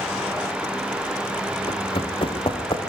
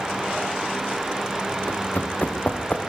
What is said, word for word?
(no speech)